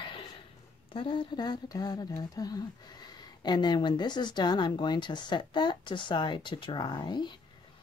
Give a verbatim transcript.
Da, da, da, da, da, da, da. And then when this is done, I'm going to set that aside to dry.